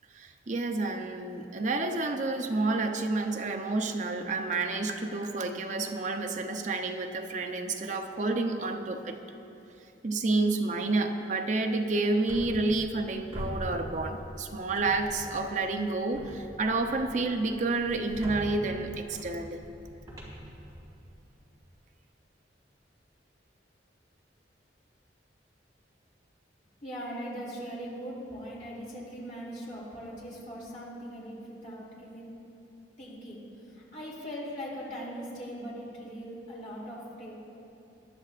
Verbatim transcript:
Yes, and there is also small achievements are emotional. I managed to do forgive a small misunderstanding with a friend instead of holding on to it. It seems minor, but it gave me relief and improved our bond. Small acts of letting go and often feel bigger internally than externally. Yeah, I mean, that's really good point. I recently managed to apologize for something I did without even thinking. I felt like a tiny step, but it relieved a lot of tape.